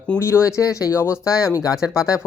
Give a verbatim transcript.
কুঁড়ি রয়েছে সেই অবস্থায় আমি গাছের পাতায়